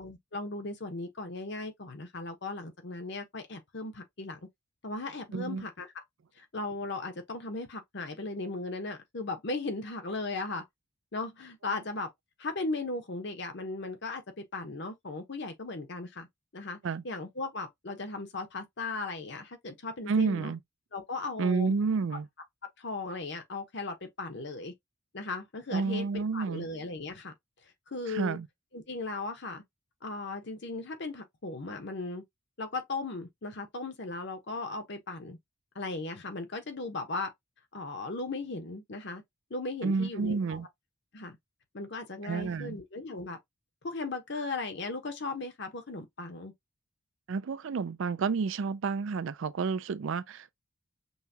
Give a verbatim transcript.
ลองดูในส่วนนี้ก่อนง่าย ๆ ก่อนนะคะ แล้วก็หลังจากนั้นเนี่ยค่อยแอบเพิ่มผักทีหลัง แต่ว่าถ้าแอบเพิอือ่มฮึ ผักอะค่ะ เรา เราอาจจะต้องทำให้ผักหายไปเลยในมื้อนั้นน่ะ คือแบบไม่เห็นผักเลยอะค่ะเนาะ เราอาจจะแบบ ถ้าเป็นเมนูของเด็กอะมัน มันก็อาจจะไปปั่นเนาะ ของผู้ใหญ่ก็เหมือนกันค่ะนะคะ ค่ะ อย่างพวกแบบเราจะทำซอสพาสตา อะไรอย่างเงี้ย ถ้าเกิดชอบเป็นอืม เส้นเนาะ เราก็เอาอืแครอทม ค่ะ ฟักทอง อะไรอย่างเงี้ย เอาแครอทไปปั่นเลยนะคะ มะเขอื๋อเทศไปปั่นเลอ ย อะไรอย่างเงี้ยค่ะ คือค่ะ จริง ๆ แล้วอะค่ะ อ่า จริง ๆ ถ้าเป็นผักโขมอะมัน เราก็ต้มนะคะ ต้มเสร็จแล้วเราก็เอาไปปั่น อะไรอย่างเงี้ยค่ะ มันก็จะดูแบบว่า อ๋อ ลูกไม่เห็นนะคะ ลูกไม่เอห็นที่อยู่ในซอส ืม ค่ะ มันก็อาจจะอง่ายขึ้น า แล้วอย่างแบบพวกแฮมเบอร์เกอร์ อะไรอย่างเงี้ย ลูกก็ชอบไหมคะ พวกขนมปัง? อา พวกขนมปังก็มีชอบบ้างค่ะ แต่เขาก็รู้สึกว่า